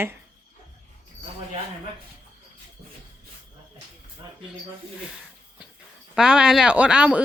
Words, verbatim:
ป้าไปแล้วอดเอามือ